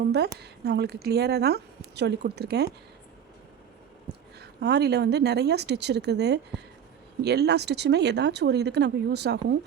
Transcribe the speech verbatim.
ரொம்ப நான் உங்களுக்கு கிளியராக தான் சொல்லி கொடுத்துருக்கேன். ஆரியில் வந்து நிறையா ஸ்டிச் இருக்குது. எல்லா ஸ்டிச்சுமே ஏதாச்சும் ஒரு இதுக்கு நமக்கு யூஸ் ஆகும்.